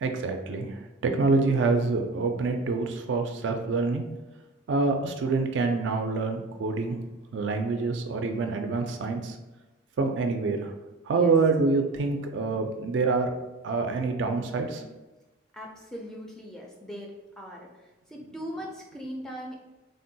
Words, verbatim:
Exactly. Technology has opened doors for self learning. Uh, a student can now learn coding, languages, or even advanced science from anywhere. However, Yes. do you think uh, there are uh, any downsides? Absolutely, yes, there are. See, too much screen time